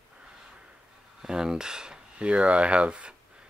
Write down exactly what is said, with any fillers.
And here I have